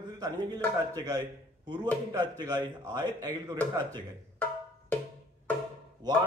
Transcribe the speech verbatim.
තනියගිල්ල touch එකයි, හුරු අතින් ටච් එකයි, ආයෙත් ඇඟිලි තුනේ ටච් එකයි.